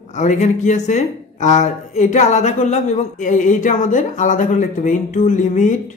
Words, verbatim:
আর এখানে কি আছে, আর এটা আলাদা করলাম এবং এইটা আমাদের আলাদা করে লিখতে হবে, ইনটু লিমিট